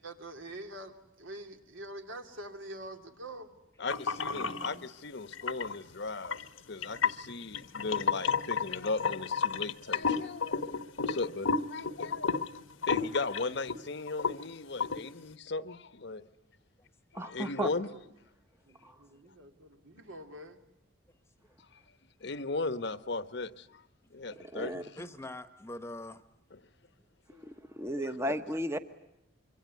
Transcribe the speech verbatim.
Got the, he got, I mean, he only got seventy yards to go. I can see them. I can see them scoring this drive because I can see them like picking it up when it's too late type shit. What's up, buddy? Hey, he got one nineteen. You only need what, eighty something, like eighty-one. eighty-one is not far fetched. Yeah, it's not, but uh, is it likely that?